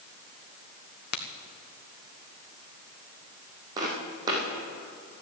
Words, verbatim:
(no speech)